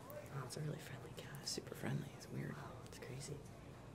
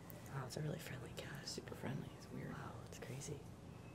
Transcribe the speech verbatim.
Oh, it's a really friendly cat. Super friendly. It's weird. It's crazy.